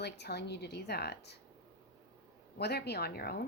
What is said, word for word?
like telling you to do that, whether it be on your own